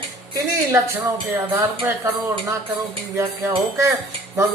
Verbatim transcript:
इन्हीं लक्षणों के आधार पर करो और ना करो की व्याख्या होकर